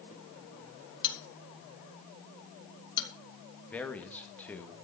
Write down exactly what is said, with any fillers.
varies to